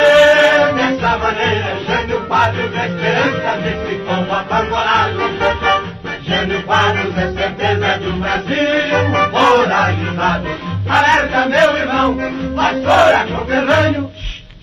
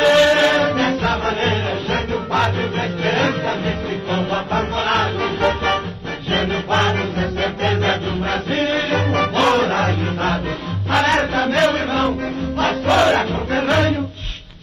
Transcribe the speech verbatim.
Dessa maneira, Jânio Quadros é esperança desse povo abandonado. Jânio Quadros é certeza do Brasil moralizado. Alerta, meu irmão, pastor conterrâneo.